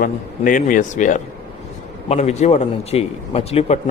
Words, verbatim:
నేను మీ ఎస్వీఆర్. మన విజయవాడ నుంచి మచిలీపట్నం